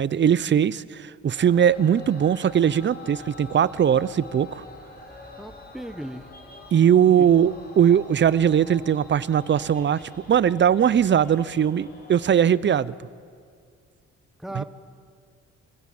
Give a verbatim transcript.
Ele fez. O filme é muito bom, só que ele é gigantesco. Ele tem quatro horas e pouco. Ah, pega ali. E o, o, o Jared Leto, ele tem uma parte na atuação lá, tipo, mano, ele dá uma risada no filme, eu saí arrepiado, pô. Cara...